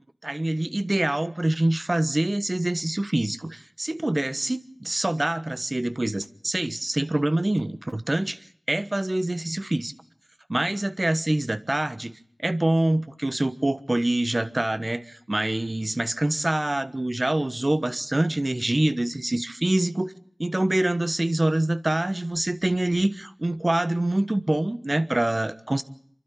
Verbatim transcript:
time ali ideal pra gente fazer esse exercício físico. Se puder, se só dá pra ser depois das seis, sem problema nenhum, o importante é fazer o exercício físico. Mas até às seis da tarde é bom, porque o seu corpo ali já tá, né, mais mais cansado, já usou bastante energia do exercício físico, então beirando as seis horas da tarde você tem ali um quadro muito bom, né, pra cons